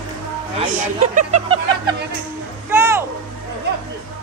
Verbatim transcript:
Go!